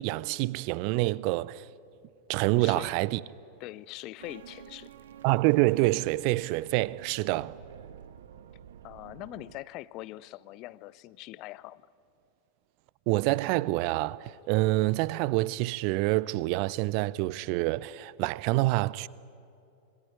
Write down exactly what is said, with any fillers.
氧气瓶那个沉入到海底。对，水肺潜水。啊，对对对，水肺水肺是的。呃，那么你在泰国有什么样的兴趣爱好吗？我在泰国呀，嗯，在泰国其实主要现在就是晚上的话去